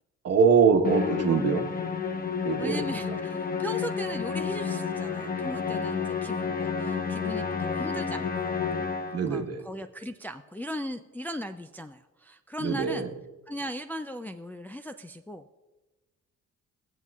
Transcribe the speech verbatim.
어 어 그거 좋은데요. 왜냐면 네네. 평소 때는 요리해 줄 수 있잖아요. 평소 때는 인제 기분 뭐 기분이 뭐 힘들지 않고 거 네네네. 거기가 그립지 않고 이런 이런 날도 있잖아요. 그런 날은 네네. 그냥 일반적으로 그냥 요리를 해서 드시고